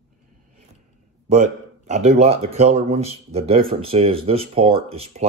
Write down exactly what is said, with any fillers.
But I do like the color ones. The difference is this part is plain.